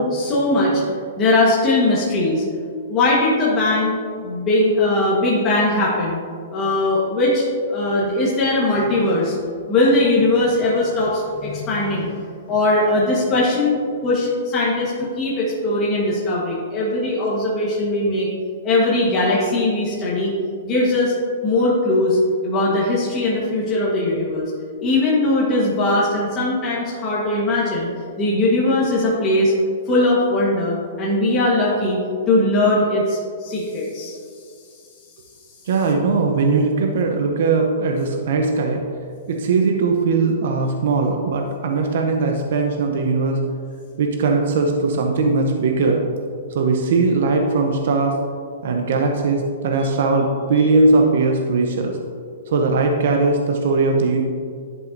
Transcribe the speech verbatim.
so much, there are still mysteries. Why did the bang, big, uh, Big Bang happen? Uh, which uh, is there a multiverse? Will the universe ever stop expanding? Or uh, this question push scientists to keep exploring and discovering. Every observation we make, every galaxy we study, gives us more clues about the history and the future of the universe. Even though it is vast and sometimes hard to imagine, the universe is a place full of wonder, and we are lucky to learn its secrets. Yeah, you know, when you look up at, look up at the night sky, it's easy to feel uh, small, but understanding the expansion of the universe, which connects us to something much bigger. So we see light from stars and galaxies that has traveled billions of years to reach us. So the light carries the story of the